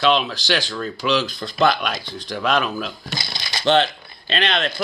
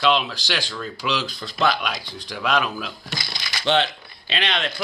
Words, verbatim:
call them accessory plugs for spotlights and stuff. I don't know. But anyhow, they